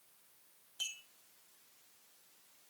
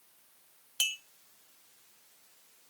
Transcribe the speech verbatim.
(no speech)